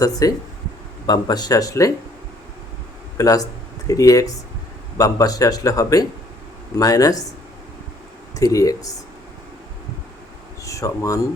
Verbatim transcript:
আছে, বাম পাশে আসলে প্লাস থ্রি এক্স, বাম পাশে আসলে হবে মাইনাস থ্রি এক্স সমান